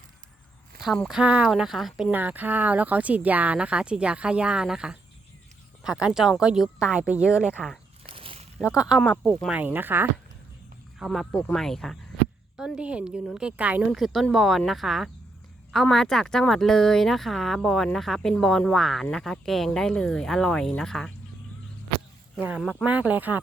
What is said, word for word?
ทำข้าวนะคะเป็นนาข้าวแล้วเขาฉีดยานะคะฉีดยาฆ่าหญ้านะคะผักก้านจองก็ยุบตายไปเยอะเลยค่ะแล้วก็เอามาปลูกใหม่นะคะเอามาปลูกใหม่ค่ะต้นที่เห็นอยู่นู้นไกลๆนู้นคือต้นบอนนะคะเอามาจากจังหวัดเลยนะคะบอนนะคะเป็นบอนหวานนะคะแกงได้เลยอร่อยนะคะงามมากๆเลยค่ะ